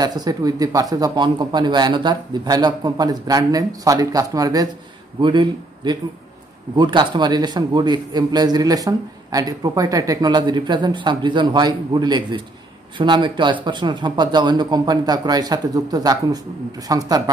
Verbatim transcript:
associate with the purchase of one company by another, the value of company's brand name, solid customer base, goodwill, good customer relation, good employees relation, and proprietary technology represent some reason why goodwill exists. সুনাম একটি অস্পর্শনীয় সম্পদ যা অন্য company তা ক্রয়ের সাথে যুক্ত, যা কোনো সংস্থার